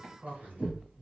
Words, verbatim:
properly